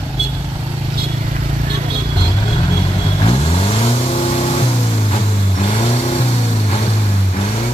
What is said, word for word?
(no speech)